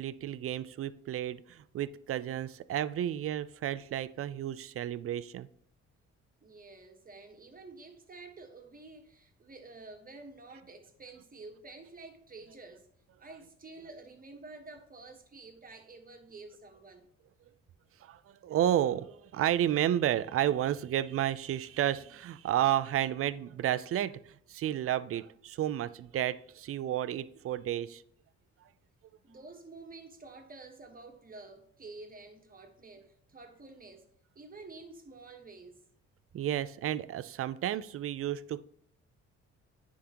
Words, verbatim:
Little games we played with cousins every year felt like a huge celebration. Yes, and even gifts that we, we uh, were not expensive felt like treasures. I still remember the first gift I ever gave someone. Oh, I remember I once gave my sister's a handmade bracelet. She loved it so much that she wore it for days. Those moments taught us about love, care, and thoughtne- thoughtfulness, even in small ways. Yes, and uh, sometimes we used to